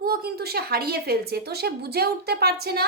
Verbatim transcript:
কিন্তু সে হারিয়ে ফেলছে, তো সে বুঝে উঠতে পারছে না